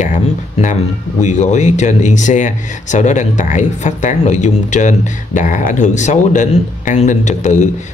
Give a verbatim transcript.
cảm nằm quỳ gối trên yên xe, sau đó đăng tải phát tán nội dung trên đã ảnh hưởng xấu đến an ninh trật tự